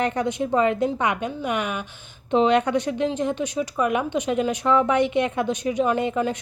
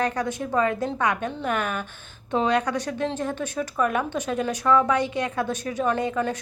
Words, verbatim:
একাদশীর পরের দিন পাবেন। তো একাদশীর দিন যেহেতু শ্যুট করলাম, তো সেজন্য সবাইকে একাদশীর অনেক অনেক